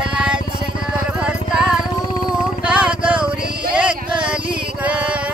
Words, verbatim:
शंकर भरतारू का गौरी एकली ग